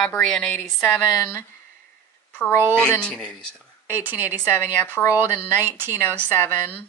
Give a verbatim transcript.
robbery in eighty-seven, paroled in eighteen eighty-seven. eighteen eighty-seven, yeah, paroled in nineteen oh seven.